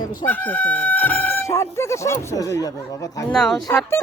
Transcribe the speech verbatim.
সব শেষ হয়ে যাবে, ষাট থেকে সব শেষ হয়ে যাবে বাবা। না ষাট